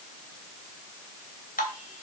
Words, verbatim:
(no speech)